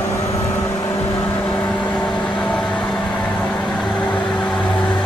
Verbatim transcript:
(no speech)